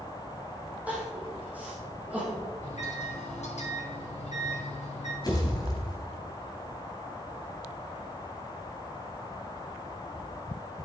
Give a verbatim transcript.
(no speech)